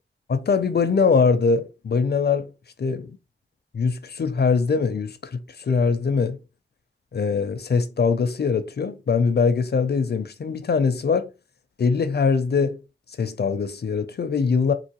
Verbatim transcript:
Hatta bir balina vardı. Balinalar işte yüz küsür herzde mi, yüz kırk küsür herzde mi e, ses dalgası yaratıyor. Ben bir belgeselde izlemiştim. Bir tanesi var elli herzde ses dalgası yaratıyor ve yıllar